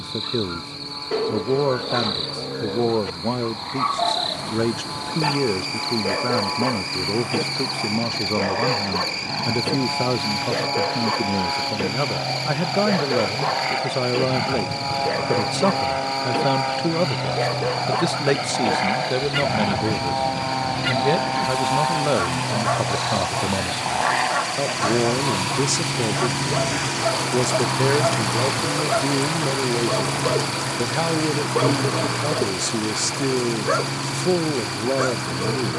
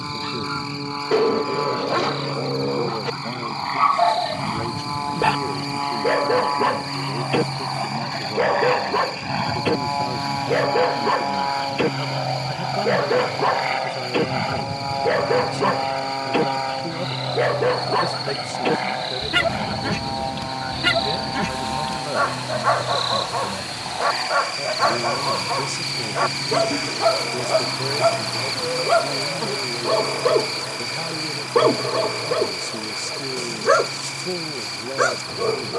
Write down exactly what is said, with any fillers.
The hills, the war of elements, the war of wild beasts, raged two years between the Crown community with all its troops and marshals on the one hand, and a few thousand hostile King's upon the other. I had gone very late because I arrived late, but at supper I found two others. At this late season there were not many visitors, and yet I was not alone on the public part of the monastery. That warm and disappointed was prepared to welcome the being moderation, but how would it be with others who were still full of love and